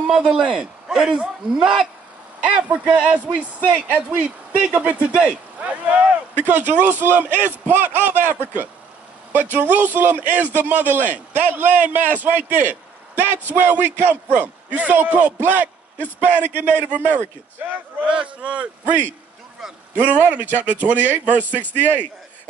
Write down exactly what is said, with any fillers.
motherland. It is not Africa as we say, as we think of it today. Because Jerusalem is part of Africa. But Jerusalem is the motherland. That landmass right there. That's where we come from. You so-called black, Hispanic, and Native Americans. That's right. Read. Deuteronomy. Deuteronomy chapter twenty-eight, verse sixty-eight.